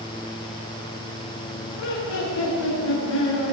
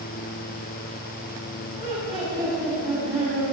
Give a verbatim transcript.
(no speech)